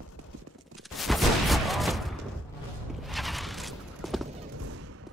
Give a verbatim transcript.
(no speech)